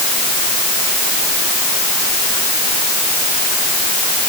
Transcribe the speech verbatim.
(no speech)